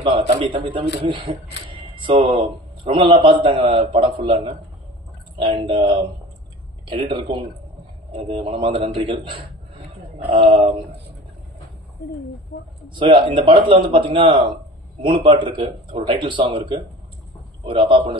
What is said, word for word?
தம்பி தம்பி தம்பி தம்பி ஸோ ரொம்ப நல்லா பார்த்துட்டாங்க படம் ஃபுல்லான்னு. அண்ட் எடிட்டருக்கும் அது மனமார்ந்த நன்றிகள். ஸோ இந்த படத்தில் வந்து பார்த்தீங்கன்னா மூணு பாட்டு இருக்கு. ஒரு டைட்டில் சாங் இருக்கு, ஒரு அப்பா பொண்ணு